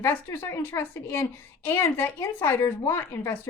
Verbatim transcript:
investors are interested in and that insiders want investors